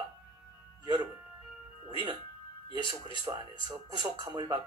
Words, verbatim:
여러분, 우리는 예수 그리스도 안에서 구속함을 받고